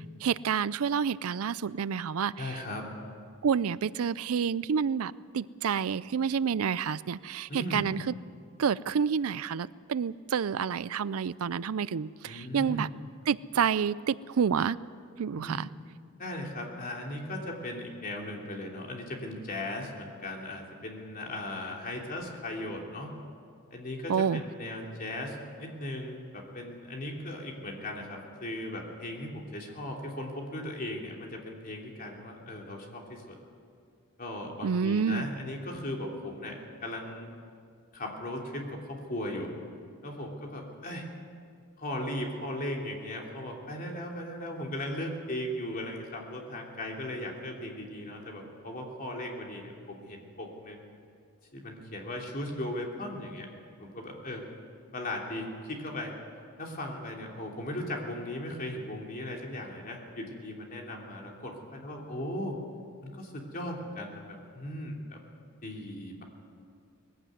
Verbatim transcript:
เหตุการณ์ ช่วยเล่าเหตุการณ์ล่าสุดได้ไหมคะว่า ได้ครับ คุณเนี่ยไปเจอเพลงที่มันแบบติดใจ ที่ไม่ใช่ Main Artist เนี่ย อืเหตุการณ์นั้นม คือเกิดขึ้นที่ไหนคะ? แล้วเป็น เจออะไร ทำอะไรอยู่ตอนนั้น ทำไมถึงอืยังแบบม ติดใจ ติดหัวอยู่คะ? ได้เลยครับ อ่า อันนี้ก็จะเป็นอีกแนวหนึ่งไปเลยเนาะ อันนี้จะเป็นแจ๊สเหมือนกัน อาจจะเป็น อ่า Hiatus Coyote เนาะ อันนี้ก็โอจะเป็น้ แนวแจ๊สนิดหนึ่ง แบบเป็น อันนี้ก็อีกเหมือนกันน่ะครับ คือแบบเพลงที่ผมจะชอบ ที่ค้นพบด้วยตัวเองเนี่ย มันจะเป็นเพลงที่กลายเป็นว่า เออ เราชอบที่สุด ก็บาอืงทีนะ ม อันนี้ก็คือแบบผมเนี่ยกำลังขับ road trip กับครอบครัวอยู่ แล้วผมก็แบบ เฮ้ย พ่อรีบ พ่อเร่ง อย่างเงี้ย พ่อบอก "ไปได้แล้ว ไปได้แล้ว" ผมกำลังเลือกเพลงอยู่ กำลังจะขับรถทางไกล ก็เลยอยากเลือกเพลงดี ๆ เนาะ แต่แบบเพราะว่าพ่อเร่งพอดีเนี่ย ผมเห็นปกหนึ่งที่มันเขียนว่า "Choose your weapon" อย่างเงี้ย ผมก็แบบ เออ ประหลาดดี คลิกเข้าไป แล้วฟังไปเนี่ย โอ้โฮ ผมไม่รู้จักวงนี้ ไม่เคยเห็นวงนี้อะไรสักอย่างเลยนะ อยู่ดี ๆ มันแนะนำมา แล้วกดเข้าไป แล้วแบบ โอ้ มันก็สุดยอดเหมือนกัน มันแบบ อืม แบบดี แบบ